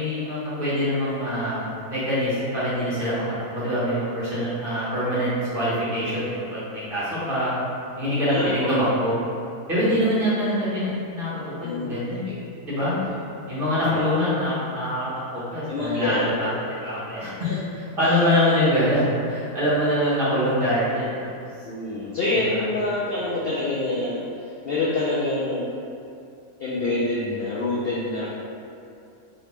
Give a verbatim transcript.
May mga puwede namang, ah, mechanism para hindi na sila makatakbo, 'di ba? May personal ah, permanent disqualification kapag may kaso ka, yung hindi ka na puwedeng Mm. tumakbo. Pero hindi naman yata nila pina pinapatupad yung ganyan, eh, 'di ba? May mga nakulong na nakakatakbo pa ta's May mga nanalo pa, 'di ba? Kaya paano ba naman yung gano'n? Alam mo namang nakulong dahil diyan tapos Mm. So 'di yan ba? yung mga plano ko talaga na meron talagang embedded na, rooted na